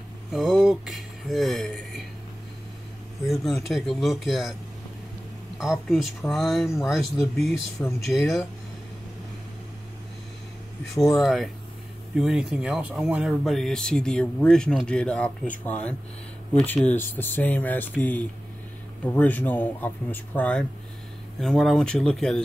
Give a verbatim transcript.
Okay, we're going to take a look at Optimus Prime Rise of the Beast from Jada. Before I do anything else, I want everybody to see the original Jada Optimus Prime, which is the same as the original Optimus Prime. And what I want you to look at is